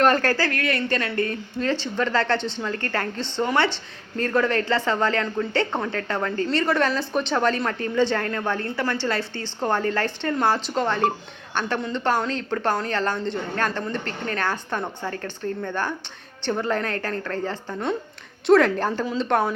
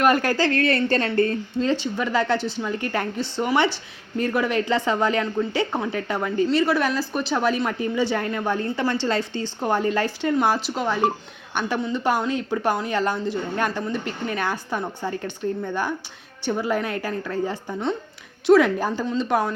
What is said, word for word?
వాళ్ళకైతే వీడియో ఇంతేనండి. వీడియో చివరి దాకా చూసిన వాళ్ళకి థ్యాంక్ యూ సో మచ్. మీరు కూడా వెయిట్ లాస్ అవ్వాలి అనుకుంటే కాంటాక్ట్ అవ్వండి. మీరు కూడా వెల్నెస్ కోచ్ అవ్వాలి, మా టీంలో జాయిన్ అవ్వాలి, ఇంత మంచి లైఫ్ తీసుకోవాలి, లైఫ్ స్టైల్ మార్చుకోవాలి. అంతకుముందు పావుని ఇప్పుడు పావుని ఎలా ఉంది చూడండి. అంతకుముందు పిక్ నేను వేస్తాను ఒకసారి ఇక్కడ స్క్రీన్ మీద, చివరిలో అయినా వేయటానికి ట్రై చేస్తాను చూడండి. అంతకుముందు పావుని